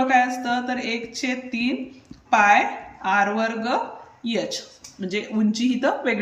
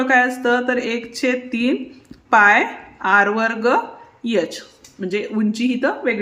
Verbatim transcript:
काय असतं तर एक छेद तीन पाय आर वर्ग एच, म्हणजे उंची ही तर वेगळी